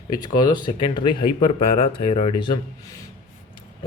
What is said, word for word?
which causes secondary hyperparathyroidism.